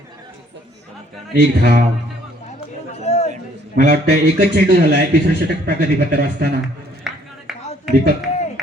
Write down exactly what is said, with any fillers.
एक धाव. मला वाटतं एकच चेंडू झालाय. तिसरं षटक प्रगती पत्र असताना दीपक